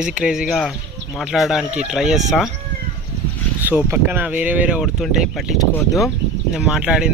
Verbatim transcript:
Crazy క్రేజీగా మాట్లాడడానికి try చేస్తా. సో పక్కన వేరే వేరే కొడుతుంటే పట్టించుకోవద్దు. నేను మాట్లాడింది